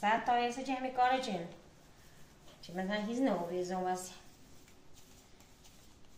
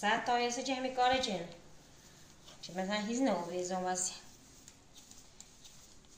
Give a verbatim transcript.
Szállt jest Jamie Collagen? Czy ma he's no, he's almost